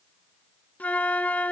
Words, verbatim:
(no speech)